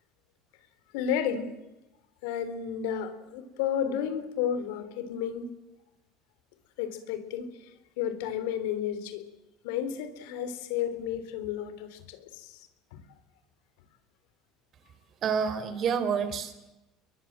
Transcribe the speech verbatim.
Letting and uh, for doing poor work, it means expecting your time and energy. Mindset has saved me from a lot of stress. Uh, your words.